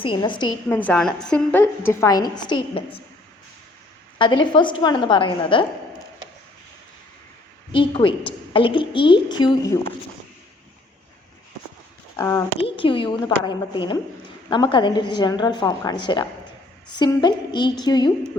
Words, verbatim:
ചെയ്യുന്ന സ്റ്റേറ്റ്മെൻറ്റ്സ് ആണ് simple defining statements. അതിൽ ഫസ്റ്റ് വൺ എന്ന് പറയുന്നത് ഈക്വേറ്റ് അല്ലെങ്കിൽ E Q U. E Q U എന്ന് പറയുമ്പോഴത്തേനും നമുക്കതിൻ്റെ ഒരു ജനറൽ ഫോം കാണിച്ചു തരാം. Simple E Q U